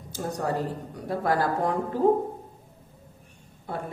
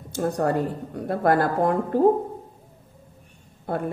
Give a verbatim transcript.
sorry मतलब one upon two और